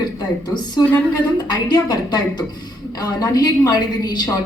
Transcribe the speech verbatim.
ಇರ್ತಾ ಇತ್ತು. ಸೊ ನನಗೆ ಅದೊಂದು ಐಡಿಯಾ ಬರ್ತಾ ಇತ್ತು, ನಾನು ಹೇಗೆ ಮಾಡಿದ್ದೀನಿ ಈ ಶಾರ್ಟ್